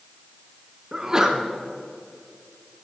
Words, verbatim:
(no speech)